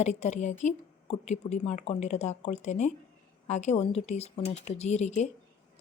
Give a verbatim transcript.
ತರಿ ತರಿಯಾಗಿ ಕುಟ್ಟಿ ಪುಡಿ ಮಾಡ್ಕೊಂಡಿರೋದು ಹಾಕ್ಕೊಳ್ತೇನೆ. ಹಾಗೆ ಒಂದು ಟೀ ಸ್ಪೂನಷ್ಟು ಜೀರಿಗೆ,